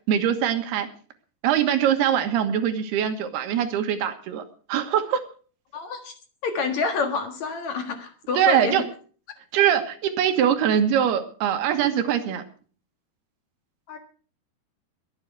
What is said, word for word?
每周三开，然后一般周三晚上我们就会去学院酒吧，因为它酒水打折。哦，那感觉很划算啊！对，就就是一杯酒可能就呃二三十块钱。